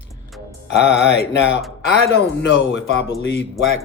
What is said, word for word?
All right, now I don't know if I believe whack